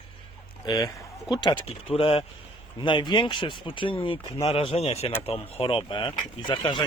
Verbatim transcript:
Kurczaczki, które największy współczynnik narażenia się na tą chorobę i zakażenia